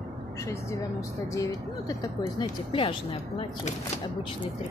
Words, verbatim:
шесть девяносто девять. Ну, это такое, знаете, пляжное платье, обычный трикотаж.